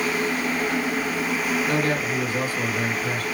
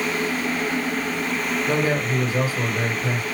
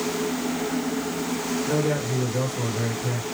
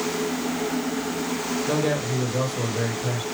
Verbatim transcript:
No doubt he was also a very passionate